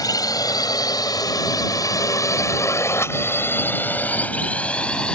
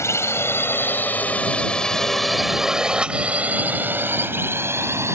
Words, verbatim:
(no speech)